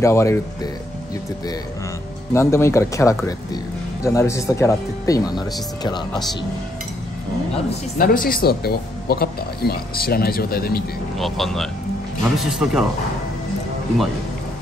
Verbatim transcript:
嫌われるって言ってて、うん、何でもいいからキャラくれっていう。じゃあナルシストキャラって言って、今ナルシストキャラらしい。うん、ナルシストナルシストだって分かった？今知らない状態で見て。分かんない。ナルシストキャラうまいよ。